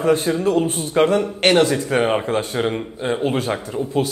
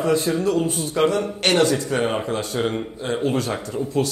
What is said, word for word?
Arkadaşlarında olumsuzluklardan en az etkilenen arkadaşların e, olacaktır. O